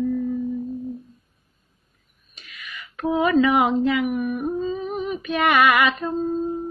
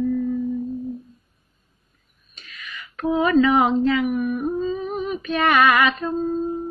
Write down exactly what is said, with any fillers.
phố non nhằng pia trung